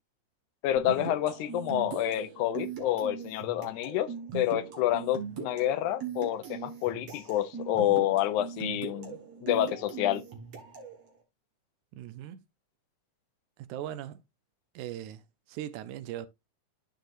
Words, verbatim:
pero tal vez algo así como el Hobbit o El Señor de los Anillos, pero explorando una guerra por temas políticos o algo así, un debate social. Ujú. Está bueno. Eh, sí, también yo